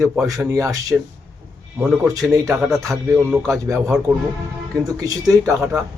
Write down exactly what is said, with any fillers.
পয়সা নিয়ে আসছেন, মনে করছেন এই টাকাটা থাকবে, অন্য কাজ ব্যবহার করব, কিন্তু কিছুতেই টাকাটা